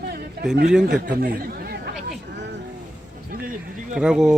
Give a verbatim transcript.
배미령 대표님, 그리고